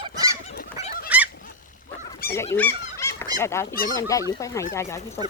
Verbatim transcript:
Ala yun. Kaya dahil siguro nga dahil yung kay hay dahil yung